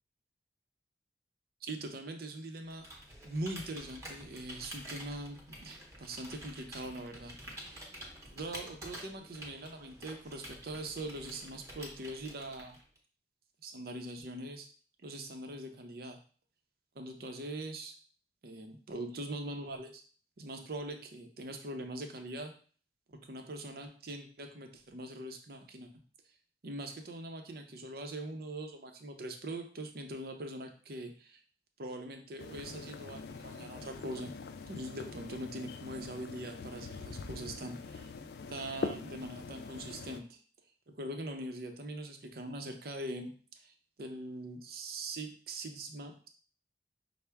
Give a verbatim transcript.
Sí, totalmente, es un dilema muy interesante, eh, es un tema bastante complicado, la verdad. Otro, otro tema que se me viene a la mente con respecto a esto de los sistemas productivos y la estandarización es los estándares de calidad. Cuando tú haces eh, productos más manuales, es más probable que tengas problemas de calidad porque una persona tiende a cometer más errores que una máquina. Y más que todo una máquina que solo hace uno, dos o máximo tres productos, mientras una persona que probablemente hoy está haciendo algo y mañana otra cosa, entonces de pronto no tiene como esa habilidad para hacer las cosas tan, tan, de manera tan consistente. Recuerdo que en la universidad también nos explicaron acerca de, del Six Sigma